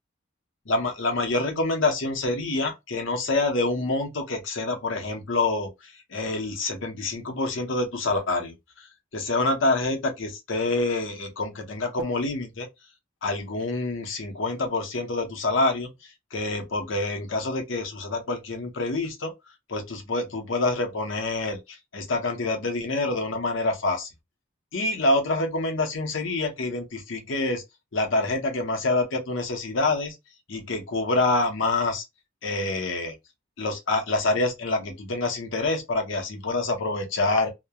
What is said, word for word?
La, ma- la mayor recomendación sería que no sea de un monto que exceda, por ejemplo, el setenta y cinco por ciento de tu salario. Que sea una tarjeta que esté, eh, con que tenga como límite algún cincuenta por ciento de tu salario, que porque en caso de que suceda cualquier imprevisto, pues tú, pue- tú puedas reponer esta cantidad de dinero de una manera fácil. Y la otra recomendación sería que identifiques la tarjeta que más se adapte a tus necesidades y que cubra más, eh, los, a- las áreas en las que tú tengas interés para que así puedas aprovechar.